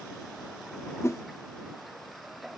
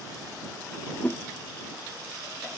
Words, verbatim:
(no speech)